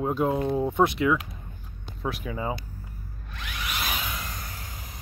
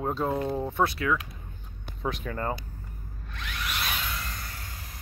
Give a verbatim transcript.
We'll go first gear, first gear now.